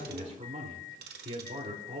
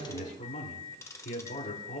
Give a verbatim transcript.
in it for money. He had bartered all